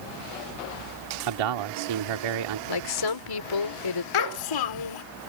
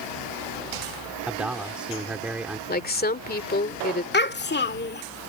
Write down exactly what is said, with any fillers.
Abdallah seemed her very un- Like some people, it is... Upsell.